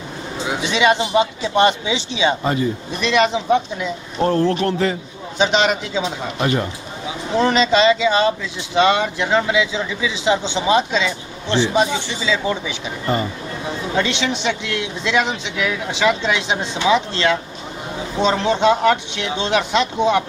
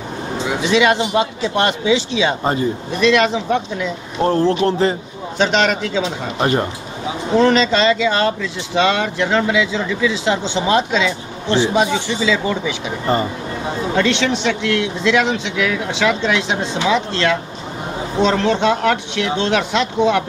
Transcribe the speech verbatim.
वज़ीर आज़म वक्त के पास पेश किया। हाँ जी। वज़ीर आज़म वक्त ने, और वो कौन थे? सरदार अतीक अहमद खान। अच्छा। उन्होंने कहा कि आप रजिस्ट्रार, जनरल मैनेजर और डिप्टी रजिस्ट्रार को समाअत करें और उसके बाद यूसुफ के लिए रिपोर्ट पेश करें। हाँ। एडिशन सेक्रेटरी वज़ीर आज़म सेक्रेटरी अरशाद कराची साहब ने समाअत किया और मोरखा आठ छः दो हज़ार सात को